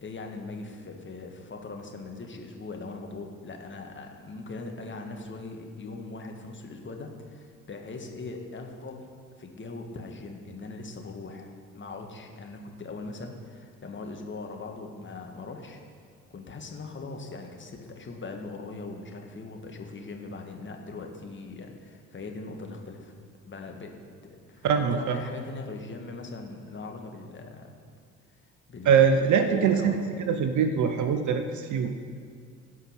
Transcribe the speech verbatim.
إيه يعني لما اجي في في في فتره مثلا ما انزلش اسبوع لو انا مضغوط، لا انا ممكن اجي على نفسي واجي يوم واحد في نص الاسبوع ده، بحيث ايه افضل في الجو بتاع الجيم، ان انا لسه بروح ما اقعدش. يعني انا كنت اول مثلا لما اقعد اسبوع ورا بعضه ما ما اروحش، كنت حاسس ان انا خلاص يعني كسلت اشوف بقى اللي ورايا ومش عارف ايه، وابقى اشوف الجيم بعدين. لا دلوقتي فهي دي النقطه اللي اختلفت بقى بقت. فاهمك، حتى اي فاهم. حاجه تانية غير الجيم مثلا لها علاقه بال بال آه، لعبت كده سنة كده في البيت وحاولت أركز فيه